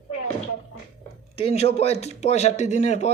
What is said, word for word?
তিনশো পঁয়ষট্টি দিনের পর